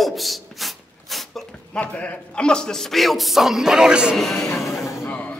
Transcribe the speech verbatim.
Oops. My bad. I must have spilled something on this.